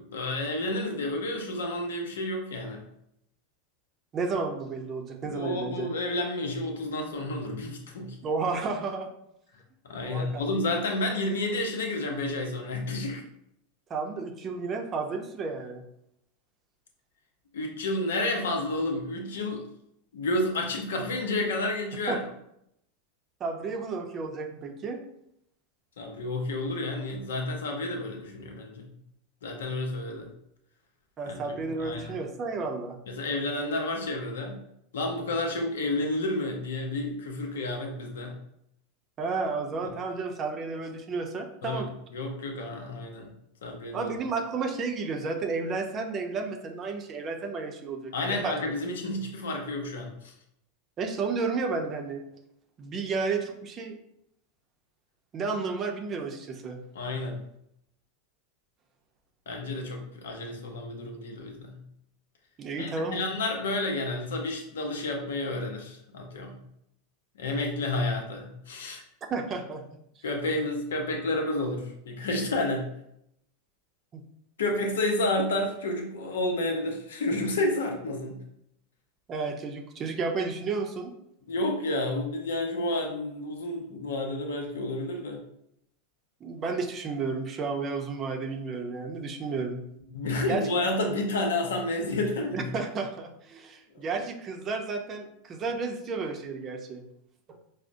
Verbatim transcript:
Ee, Evleniriz diye bakıyoruz. Şu zaman diye bir şey yok yani. Ne zaman bu belli olacak? Ne zaman Bu, bu evleneceksin? evlenme işi otuzdan sonra olur büyük ihtimal. Oha. Oha Aynen. Oğlum kardeşim. zaten ben yirmi yedi yaşına gireceğim beş ay sonra yaklaşık. Tamam da üç yıl yine fazla bir süre yani. üç yıl nereye fazla oğlum? üç yıl göz açıp kapayıncaya kadar geçiyor. Sabriye bu da okey olacak mı peki? Sabri okey olur yani. Zaten Sabri de böyle düşünüyor bence. Zaten öyle söyledi. Ha, Sabriye de Bence böyle aynen. düşünüyorsa eyvallah. Mesela evlenenler var çevrede. Lan bu kadar çabuk evlenilir mi diye bir küfür kıyamet bizde. Ha, o zaman tamam canım, Sabriye de böyle düşünüyorsa tamam. Tabii yok yok ha, aynen. Sabriye de. Ama benim aklıma şey geliyor, zaten evlensen de evlenmesen de aynı şey. Evlensen de aynı şey olacak. Ne Aynen fark kanka, var? bizim için hiçbir farkı yok şu an. Ben işte onu diyorum ya, ben de hani. Bir yani çok bir şey, ne anlamı var bilmiyorum açıkçası. Aynen. Bence de çok acelesi olan bir durum değil o yüzden. İyi Neyse tamam. planlar böyle genelde. Tabii dalışı yapmayı öğrenir. Atıyorum. Emekli hayatı. Köpeğimiz, köpeklerimiz olur. Birkaç tane. Köpek sayısı artar, çocuk olmayabilir. Çocuk sayısı artmasın. Evet, çocuk çocuk yapmayı düşünüyor musun? Yok ya, bu- yani şu an uzun vadede belki olabilir de. Ben de hiç düşünmüyorum şu an veya uzun vadede, bilmiyorum yani. De düşünmüyorum. Bu Gerçi hayatta bir tane Hasan mevzi yeter. gerçi kızlar zaten kızlar biraz istiyor böyle şeyleri gerçi.